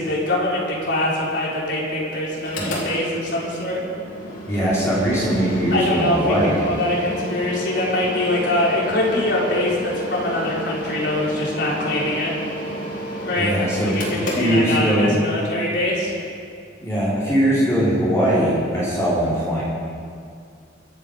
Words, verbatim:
The government declassified the vaping. There's no days of some sort. Yeah, some recently used. I don't know if we can call that a conspiracy. That might be like a, it could be a base that's from another country that was just not claiming it. Right? Yeah, so we can consider that as a military base. Yeah, a few years ago in Hawaii, I saw one flying.